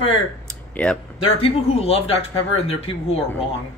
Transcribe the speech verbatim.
Pepper. Yep. There are people who love Doctor Pepper, and there are people who are wrong.